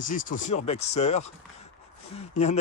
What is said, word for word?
J'existe au Urbexer. Il y en a